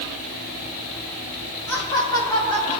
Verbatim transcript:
(no speech)